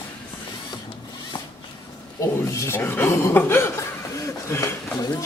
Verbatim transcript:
오 이제